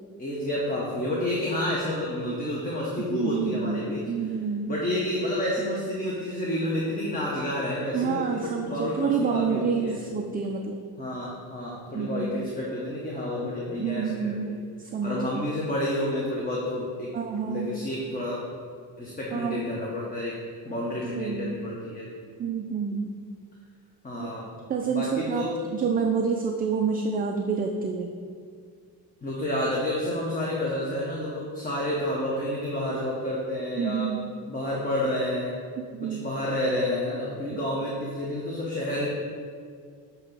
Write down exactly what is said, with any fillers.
Age gap काफ़ी है, but ये है कि हाँ, ऐसे हम मिलते-जुलते हैं, मस्ती खूब होती है हमारे बीच। बट ये है कि मतलब ऐसी मस्ती नहीं होती जैसे रील में दिखती नहीं कि नाच-गा रहे हैं, वैसी नहीं हाँ, होती, बट समझी। नॉर्मल थोड़ी मस्ती काफ़ी होती है। बाउंड्रीज़ होती है मतलब। हाँ, हाँ, थोड़ी बॉडी की हुँ, रिस्पेक्ट होती है ना कि हाँ, वो बड़े भैया हैं ऐसे करके। हुँ, और अब समझी। हम भी जैसे बड़े ही हो गए थोड़े बहुत, तो एक हाँ, हाँ। लेगेसी, एक थोड़ा रिस्पेक्ट हाँ, मेंटेन करना पड़ता है, एक बाउंड्री मेंटेन करनी ट्रू। पड़ती है। हुँ, हुँ, हुँ। हाँ, कज़िन्स के बाकी तो साथ जो मेमोरीज़ होती है वो हमेशा याद भी रहती है। वो तो याद रहती है। वैसे अब हम सारे कज़न्स हैं ना, तो सारे कहाँ ब कहीं न कहीं बाहर जॉब करते हैं हुँ, या हुँ। बाहर पढ़ रहे हैं, हुँ, हुँ। कुछ बाहर रह रहे हैं, है ना? क्योंकि गाँव में इतनी फैसिलिटीज़, तो सब शहर